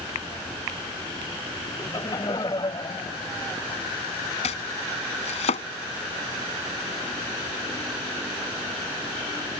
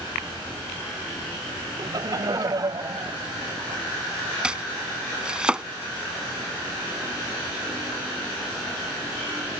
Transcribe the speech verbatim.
(no speech)